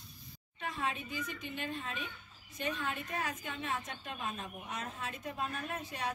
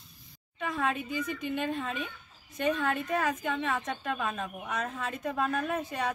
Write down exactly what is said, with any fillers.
একটা হাঁড়ি দিয়েছি, টিনের হাঁড়ি। সেই হাঁড়িতে আজকে আমি আচারটা বানাবো। আর হাঁড়িতে বানালে সে